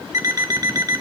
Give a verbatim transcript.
(no speech)